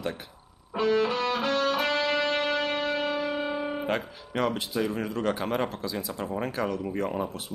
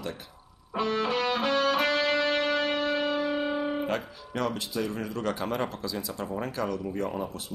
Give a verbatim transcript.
Tak. Tak? Miała być tutaj również druga kamera pokazująca prawą rękę, ale odmówiła ona posłu.